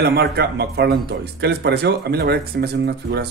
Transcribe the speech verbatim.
la marca McFarlane Toys. ¿Qué les pareció? A mí la verdad es que se me hacen unas figuras